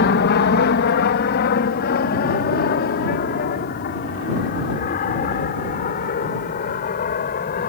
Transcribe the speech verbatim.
(no speech)